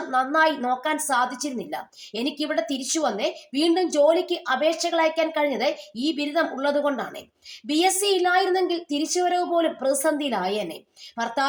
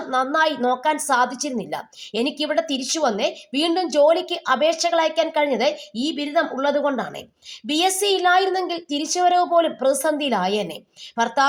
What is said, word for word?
നന്നായി നോക്കാൻ സാധിച്ചിരുന്നില്ല. എനിക്കിവിടെ തിരിച്ചു വന്ന് വീണ്ടും ജോലിക്ക് അപേക്ഷകൾ അയക്കാൻ കഴിഞ്ഞത് ഈ ബിരുദം ഉള്ളത് കൊണ്ടാണ്. ബി എസ് സി ഇല്ലായിരുന്നെങ്കിൽ തിരിച്ചുവരവ് പോലും പ്രതിസന്ധിയിലായേനെ. ഭർത്താവ്